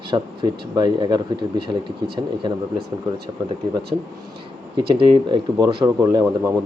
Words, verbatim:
সাত feet by এগারো ফিটের বিশাল একটি কিচেন এখানে আমরা প্লেসমেন্ট করেছি, আপনারা দেখতেই পাচ্ছেন। কিচেনটি একটু বড় সড়ো করলে আমাদের মামুদ